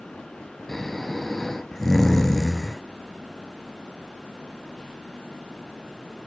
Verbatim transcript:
(no speech)